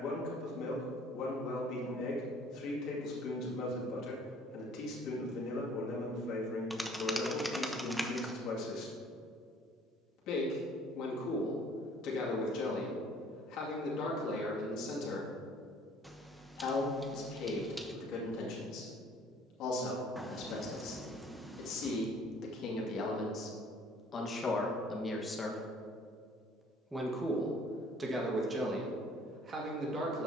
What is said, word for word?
one cup of milk, one well-beaten egg, three tablespoons of melted butter, and a teaspoon of vanilla or lemon flavoring, or a level teaspoon mixed to assist. Bake, when cool, together with jelly, having the dark layer in the center. Hell is paved with good intentions. Also, asbestos. At sea, the king of the elements. On shore, a mere serf. When cool, together with jelly, having the dark layer